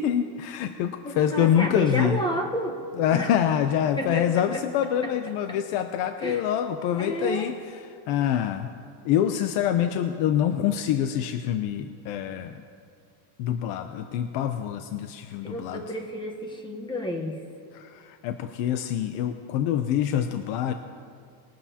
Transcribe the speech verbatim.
Eu confesso que eu Mas nunca sabe já vi. logo. Ah, já, resolve esse problema aí de uma vez, se atraca aí logo, aproveita É. aí. Ah, eu, sinceramente, eu, eu não consigo assistir filme é, dublado. Eu tenho pavor, assim, de assistir filme Eu, eu dublado. prefiro assistir em inglês. É porque, assim, eu, quando eu vejo as dublagens,